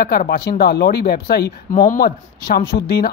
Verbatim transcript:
এলাকার বাসিন্দা লরি ব্যবসায়ী মোহাম্মদ শামসুদ্দিন